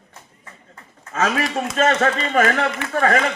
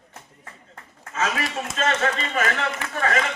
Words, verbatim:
आम्ही तुमच्यासाठी मेहनतीत राहायला